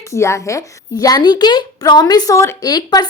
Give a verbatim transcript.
किया है, यानी कि प्रॉमिस और एक परसेंट